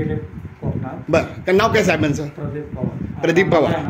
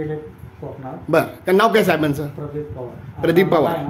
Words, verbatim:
कोकणात. बरं, नाव काय साहेबांचं? प्रदीप पवार. प्रदीप पवार.